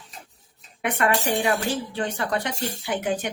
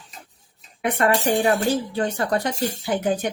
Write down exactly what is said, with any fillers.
સારા છે એ રબડી જોઈ શકો છો થીક થઈ ગઈ છે।